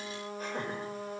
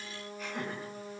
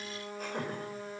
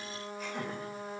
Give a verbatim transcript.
(no speech)